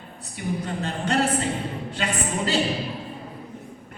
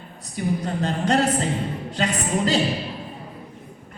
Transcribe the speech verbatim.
істеп отырғандарын қарасай жақсы болды.